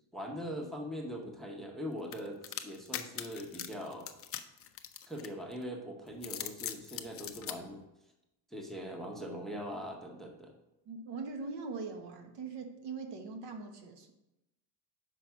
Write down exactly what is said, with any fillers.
玩的方面都不太一样，因为我的也算是比较特别吧，因为我朋友都是现在都是玩这些王者荣耀啊等等的。王者荣耀我也玩，但是因为得用大拇指，